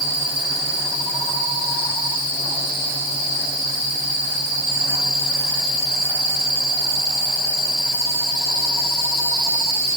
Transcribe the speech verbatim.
(no speech)